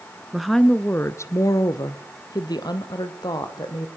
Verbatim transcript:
Behind the words, moreover, hid the unuttered thought that made